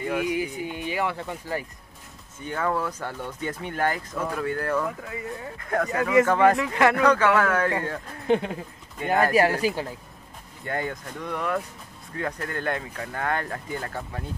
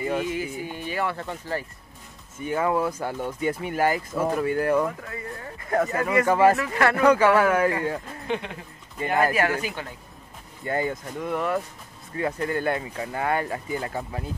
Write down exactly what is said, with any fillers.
Y, y si llegamos a cuántos likes. Si llegamos a los diez mil likes, oh. otro video. Otro video. O sea, nunca diez, más, nunca, nunca, nunca más va a haber video. Ya, tía, los cinco likes. Ya, ellos saludos. Suscríbase, denle like a mi canal, active la campanita.